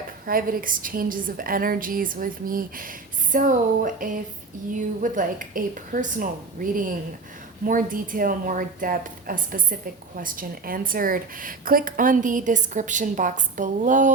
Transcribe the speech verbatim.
private exchanges of energies with me. So if you would like a personal reading, more detail, more depth, a specific question answered, click on the description box below.